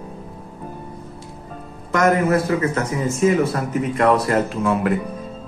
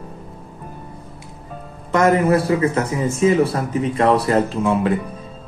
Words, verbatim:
Padre nuestro que estás en el cielo, santificado sea tu nombre.